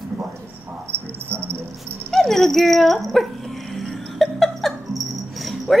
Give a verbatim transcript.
Hey, little girl.